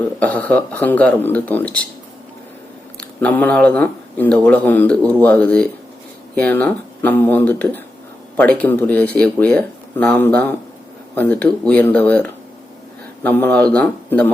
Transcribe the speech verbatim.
அக அகங்காரம் வந்து தோணுச்சு. நம்மளால தான் இந்த உலகம் வந்து உருவாகுது, ஏன்னா நம்ம வந்துட்டு படைக்கும் தொழிலை செய்யக்கூடிய நாம் தான் வந்துட்டு உயர்ந்தவர், நம்மளால் தான் இந்த